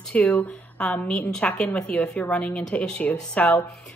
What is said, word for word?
to um, meet and check in with you if you're running into issues. So